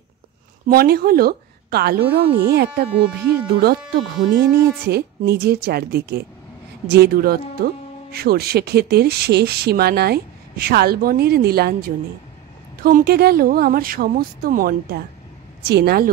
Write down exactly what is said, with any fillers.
মনে হলো কালো রঙে একটা গভীর দূরত্ব ঘনিয়ে নিয়েছে নিজের চারদিকে, যে দূরত্ব সর্ষে ক্ষেতের শেষ সীমানায় শালবনের নীলাঞ্জনে। থমকে গেল আমার সমস্ত মনটা, চেনালো